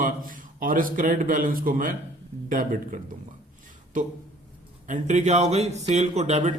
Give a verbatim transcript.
और इस credit balance को मैं डेबिट कर दूंगा। तो एंट्री क्या हो गई, सेल को डेबिट